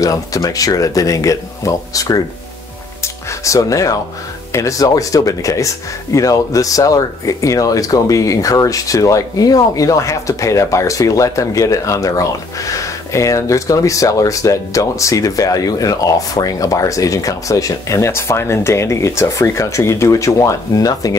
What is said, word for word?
um, to make sure that they didn't get, well, screwed. So now, and this has always still been the case, you know, the seller, you know, is going to be encouraged to, like, you know, you don't have to pay that buyer's fee, let them get it on their own. And there's going to be sellers that don't see the value in offering a buyer's agent compensation, and that's fine and dandy. It's a free country. You do what you want. Nothing